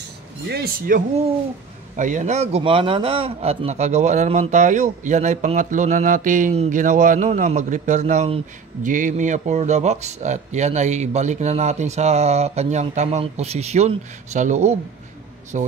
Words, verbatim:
Yes, yahoo! Ayan na, gumana na at nakagawa na naman tayo. Yan ay pangatlo na nating ginawa no, na mag-repair ng G M E for the box. At yan ay ibalik na natin sa kanyang tamang posisyon sa loob. So